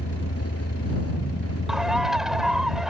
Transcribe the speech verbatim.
(no speech)